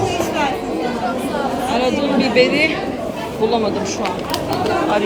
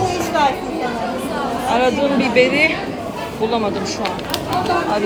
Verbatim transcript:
Aradığım biberi bulamadım şu an.